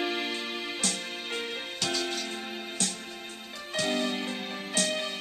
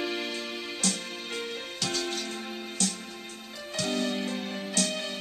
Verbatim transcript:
(no speech)